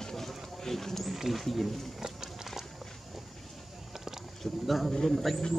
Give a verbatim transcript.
Sudah belum lagi.